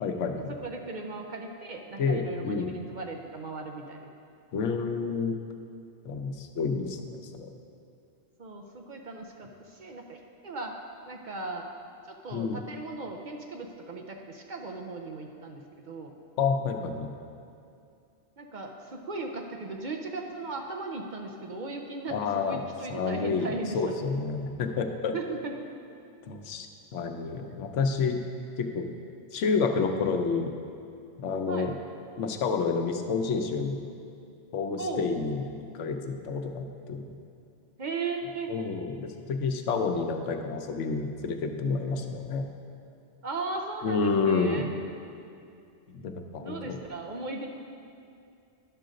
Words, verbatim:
はいはいはい。そこで車を借りて、なんかいろいろモニュメントバレーとか回るみたいな。うーん。あ、すごいですね、それ。そう、すごい楽しかったし、なんか今は、なんか、ちょっと建うん。てるものを、建築物とか見たくてシカゴの方にも行ったんですけど、あ、はいはいはい。なんか、すっごい良かったけど、じゅういちがつの頭に行ったんですけど、大雪になってすごいああ、一人で大変大寒い。変でした。そうですよね。確かに。私、結構、中学の頃に、あはい。の、まあ、シカゴの上のウィスコンシン州に、ホームステイおう。にいっかげつ行ったことがあって、へえ。うん。で、その時シカゴに何回か遊びに連れてってもらいましたよね。ああ、そううなんですね。ん。でもやっぱ本どうでし当、た思い出？